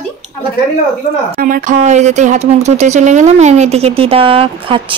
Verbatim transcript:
আমার খাওয়া হয়ে যেতে হাত মুখ ধুতে চলে গেলাম। আর এদিকে দিদা খাচ্ছে